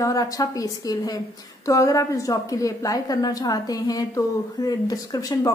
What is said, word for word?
और अच्छा पे स्केल है। तो अगर आप इस जॉब के लिए अप्लाई करना चाहते हैं तो डिस्क्रिप्शन बॉक्स